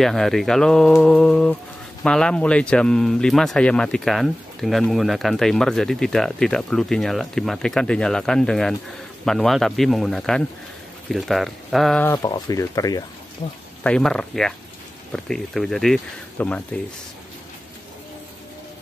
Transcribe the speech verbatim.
siang hari. Kalau malam mulai jam lima saya matikan dengan menggunakan timer, jadi tidak tidak perlu dinyala, dimatikan dinyalakan dengan manual, tapi menggunakan filter, ah, pokok filter ya, oh, timer ya, seperti itu, jadi otomatis.